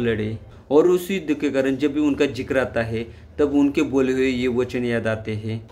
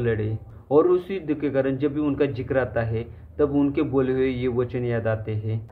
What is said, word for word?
लड़े। और उस युद्ध के कारण जब भी उनका जिक्र आता है तब उनके बोले हुए ये वचन याद आते हैं।